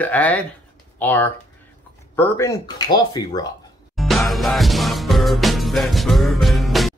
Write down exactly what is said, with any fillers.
To add our bourbon coffee rub. I like my bourbon, that bourbon.